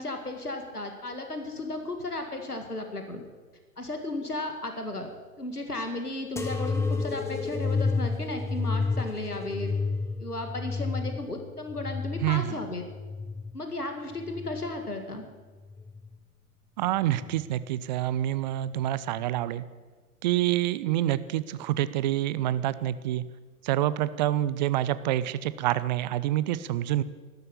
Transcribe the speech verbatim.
अपेक्षा असतात, पालकांची सुद्धा खूप साऱ्या अपेक्षा असतात आपल्याकडून. अशा तुमच्या आता बघा तुमची फॅमिली तुमच्याकडून खूप साऱ्या अपेक्षा ठेवत असणार की नाही, की मार्क्स चांगले यावेत किंवा परीक्षेमध्ये खूप उत्तम गुणांनी तुम्ही हं. पास व्हावेत. मग या गोष्टी तुम्ही कशा हाताळता? हां, नक्कीच, नक्कीच. अ, मी मग तुम्हाला सांगायला आवडेल, की मी नक्कीच कुठेतरी म्हणतात ना, की सर्वप्रथम जे माझ्या परीक्षेचे कारण आहे, आधी मी ते समजून